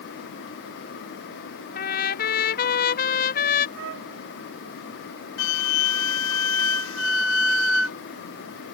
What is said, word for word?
(no speech)